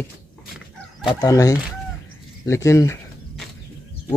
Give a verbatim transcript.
पता नहीं, लेकिन